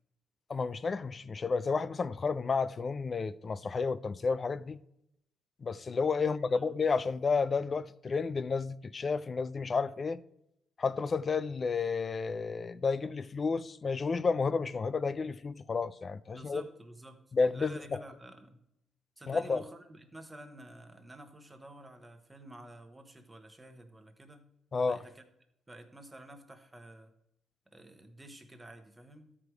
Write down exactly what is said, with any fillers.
اما مش ناجح، مش مش هيبقى زي واحد مثلا متخرج من معهد فنون المسرحيه والتمثيليه والحاجات دي. بس اللي هو ايه، هم جابوه ليه؟ عشان ده ده دلوقتي الترند، الناس دي بتتشاف، الناس دي مش عارف ايه. حتى مثلا تلاقي ال- ده يجيب لي فلوس، ما يشغلوش بقى موهبه مش موهبه، ده هيجيب لي فلوس وخلاص، يعني تحس ان هو بالظبط بالظبط، بقت لا لا دي بيزنس كده. اكتر. آه، صدقني اه مؤخرا بقيت مثلا آه، ان انا اخش ادور على فيلم على واتشت ولا شاهد ولا كده، بقيت اه. أكتب، بقيت مثلا افتح آه، آه، الدش كده عادي، فاهم؟